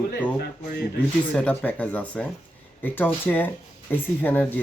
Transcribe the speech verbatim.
Beauty setup package আছে। একটা হচ্ছে এসি ফ্যানের যে